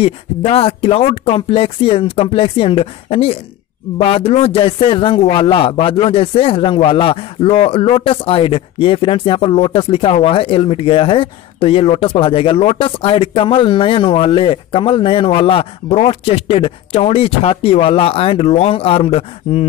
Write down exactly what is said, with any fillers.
The cloud कॉम्प्लेक्सेंट कॉम्प्लेक्सेंट यानी बादलों जैसे रंग वाला, बादलों जैसे रंग वाला। लो, लोटस आइड, ये फ्रेंड्स यहाँ पर लोटस लिखा हुआ है, एल मिट गया है तो ये लोटस पढ़ा जाएगा। लोटस आइड कमल नयन वाले, कमल नयन वाला। ब्रॉड चेस्टेड, चौड़ी छाती वाला। And long armed,